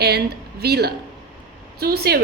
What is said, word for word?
and villa. Two series